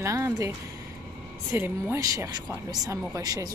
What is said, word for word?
L'Inde, c'est les moins chers, je crois, le samouraï chez eux.